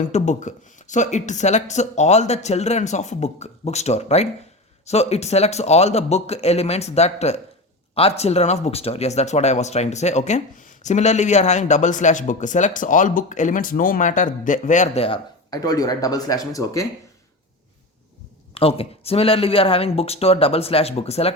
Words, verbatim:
to book. So it selects all the children's of book, bookstore, right? So it selects all the book elements that are children of bookstore. Yes, that's what I was trying to say, okay? Similarly, we are having double slash book. Selects all book elements no matter they, where they are. I told you, right? Double slash means okay. Okay. Similarly, we are having bookstore double slash book. Select